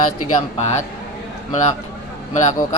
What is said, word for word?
tiga puluh empat melak- melakukan